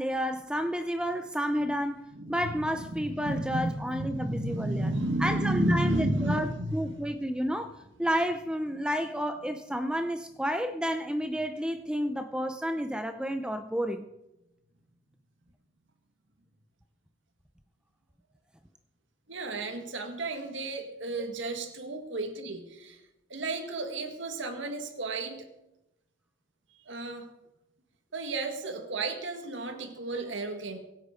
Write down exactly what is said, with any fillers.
layers, some visible, some hidden, but most people judge only the visible layer. And sometimes it judge too quickly, you know. Life, um, like or if someone is quiet, then immediately think the person is arrogant or boring. Yeah, and sometimes they uh, judge too quickly. Like uh, if someone is quiet, uh, uh, yes, quiet does not equal arrogant.